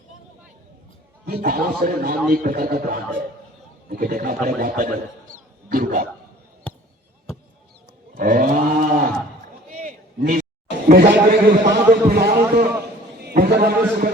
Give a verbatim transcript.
ये तालासर नाम एक प्रकार का प्लांट है। देखिए देखना पड़ेगा आपका दुर्गा और निजाम के स्थान को फिलहाल तो